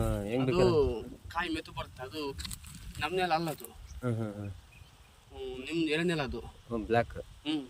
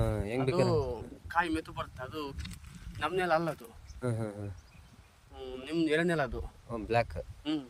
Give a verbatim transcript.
ಹೆಂಗ್ ಕಾಯಿ ಮೆತ್ತು ಬರುತ್ತೆ ಅದು ನಮ್ಮ ನೆಲ ಅಲ್ಲ ಅದು. ಹ್ಮ್ ಹ್ಮ್ ಹ್ಮ್ ನಿಮ್ದು ಎಳೆ ನೆಲ ಅದು ಬ್ಲ್ಯಾಕ್. ಹ್ಮ್